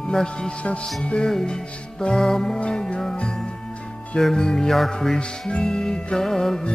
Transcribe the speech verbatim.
να έχεις αστέρι στα μαλλιά και μια χρυσή καρδιά.